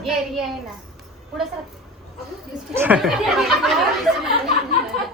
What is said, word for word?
ये ये ना पुढे सर